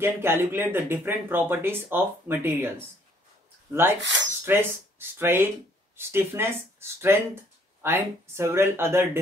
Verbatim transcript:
can calculate the different properties of materials like stress, strain, stiffness, strength, and several other